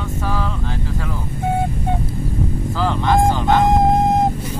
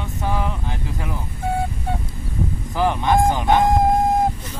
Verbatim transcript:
Sol, nah itu selalu Sol, Mas, Sol, Bang.